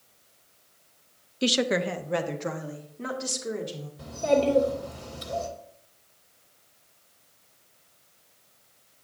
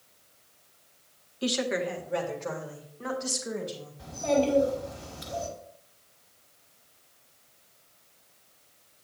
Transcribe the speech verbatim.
He shook her head rather dryly, not discouraging. I do.